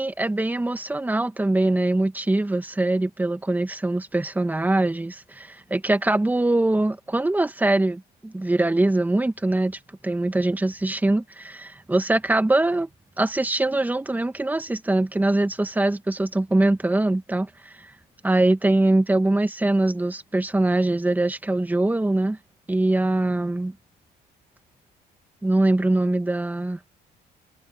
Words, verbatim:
é bem emocional também, né, emotiva a série pela conexão dos personagens. É que acabo quando uma série viraliza muito, né, tipo, tem muita gente assistindo, você acaba assistindo junto mesmo que não assista, né, porque nas redes sociais as pessoas estão comentando e tal. Aí tem, tem algumas cenas dos personagens dele, acho que é o Joel, né? E a. Não lembro o nome da.